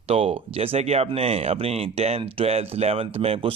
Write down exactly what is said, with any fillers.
तो जैसे कि आपने अपनी टेंथ ट्वेल्थ इलेवेंथ में कुछ